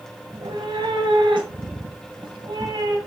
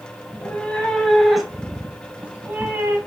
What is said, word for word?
(no speech)